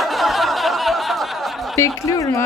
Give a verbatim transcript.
Bekliyorum abi.